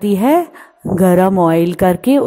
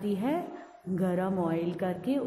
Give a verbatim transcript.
है गरम ऑयल करके